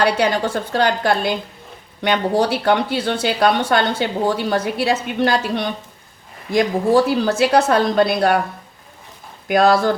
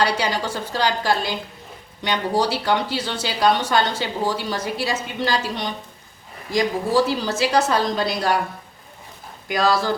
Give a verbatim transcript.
हमारे चैनल को सब्सक्राइब कर लें। मैं बहुत ही कम चीज़ों से, कम मसालों से बहुत ही मज़े की रेसिपी बनाती हूँ। ये बहुत ही मज़े का सालन बनेगा। प्याज और